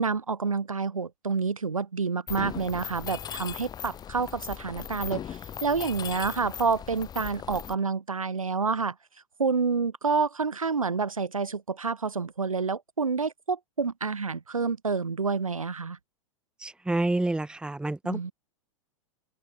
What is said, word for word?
นำออกกำลังกาย โอ้โฮ ตรงนี้ถือว่าดีมาก ๆ เลยนะคะ แบบทำให้ปรับเข้ากับสถานการณ์เลย แล้วอย่างเงี้ยค่ะ พอเป็นการออกกำลังกายแล้วอะค่ะ คุณก็ค่อนข้างเหมือนแบบใส่ใจสุขภาพพอสมควรเลย แล้วคุณได้ควบคุมอาหารเพิ่มเติมด้วยไหมอะคะ? ใช่เลยล่ะค่ะ มันต้อง อืม